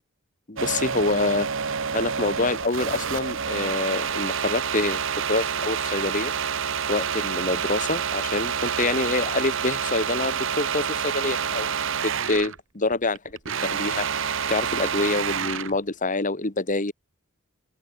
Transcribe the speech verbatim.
بُصّي، هو أنا في موضوعي الأول أصلًا آآ لمّا اتخرّجت كنت واقف الأول في صيدلية وقت الدراسة، عشان كنت يعني إيه ألِف، ب صيدلة، دكتور تخصُّص صيدلية في الأول، بتتدرّبي على الحاجات اللي بتاخديها، تعرفي الأدوية والمواد الفعّالة وإيه البدايل.